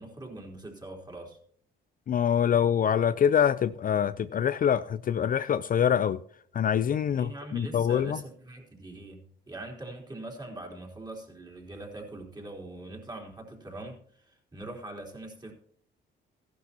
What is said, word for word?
نخرج وننبسط سوا وخلاص. ما هو لو على كده هتبقى هتبقى الرحلة هتبقى الرحلة قصيرة قوي. احنا عايزين ليه يا عم؟ لسه نطولها. لسه في حاجات كتير. يعني انت ممكن مثلا بعد ما نخلص الرجالة تاكل وكده ونطلع من محطة الرمل، نروح على سان ستيفن.